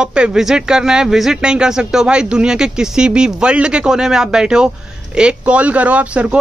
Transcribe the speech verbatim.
Shop पे visit करना है, विजिट नहीं कर सकते हो भाई, दुनिया के किसी भी वर्ल्ड के कोने में आप बैठे हो, एक कॉल करो आप सर को।